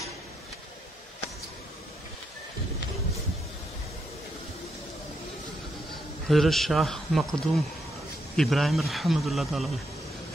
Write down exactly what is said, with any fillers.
हज़रत शाह मखदूम इब्राहिम रहमतुल्लाह ताला अलैह